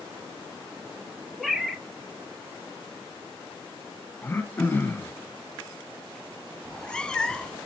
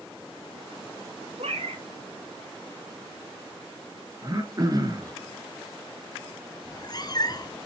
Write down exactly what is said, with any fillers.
(no speech)